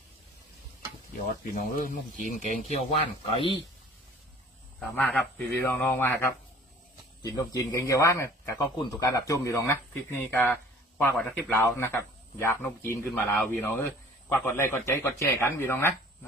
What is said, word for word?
ยอดพี่น้องเอ้ยนุ่มจีนแกงเขียวหวานไก่ตามมาครับพี่พี่น้องๆมาครับกินนุ่มจีนแกงเขียวหวานเนี่ยก็คุ้นถูกการรับชมพี่น้องนะคลิปนี้ก็กว่ากว่าคลิปเรานะครับอยากนุ่มจีนขึ้นมาเราพี่น้องเอ้ยกว่ากดไลค์กดใจกดแชร์กันพี่น้องนะ